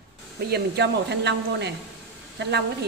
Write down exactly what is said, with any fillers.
Bây giờ mình cho màu thanh long vô nè. Thanh long thì